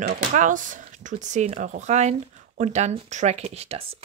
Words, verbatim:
Euro raus, tue zehn Euro rein und dann tracke ich das.